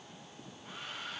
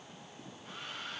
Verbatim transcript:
(no speech)